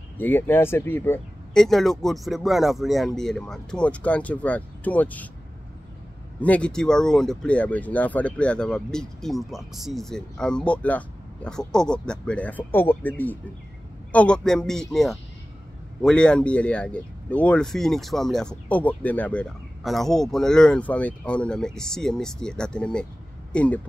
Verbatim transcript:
You get me? I say, people, it don't look good for the brand of Leon Bailey, man. Too much controversy, too much negative around the player, bro. Now for the players have a big impact season. And Butler, you have to hug up that brother. You have to hug up the beating. Hug up them beating here. Well, Leon Bailey again. The whole Phoenix family have to hug up them, my brother. And I hope when I learn from it, I want to make the same mistake that they make in the